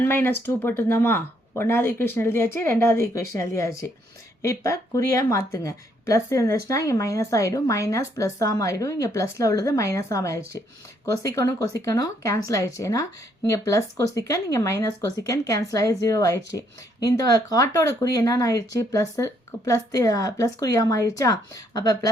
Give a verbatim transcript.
Minus two போட்டிருந்தோமா, ஒன்றாவது equation எழுதியாச்சு, ரெண்டாவது ஈக்குவேஷன் எழுதியாச்சு. இப்போ குறியை மாற்றுங்க. ப்ளஸ் இருந்துச்சுன்னா இங்கே மைனஸ் ஆகிடும், மைனஸ் ப்ளஸ்ஸாக ஆகிடும், இங்கே ப்ளஸில் உள்ளது மைனஸாக ஆகிடுச்சு. கொசிக்கணும் கொசிக்கணும் கேன்சல் ஆகிடுச்சு. ஏன்னா இங்கே ப்ளஸ் கொசிக்கன் இங்கே மைனஸ் கொசிக்கன் கேன்சல் ஆகி ஜீரோ ஆகிடுச்சு. இந்த காட்டோட குறி என்னென்ன ஆகிடுச்சு, ப்ளஸ் ப்ளஸ் ப்ளஸ் குறியாமல் ஆகிடுச்சா. அப்போ ப்ளஸ்